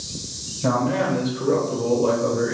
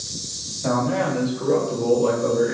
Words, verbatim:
Now, man is corruptible like other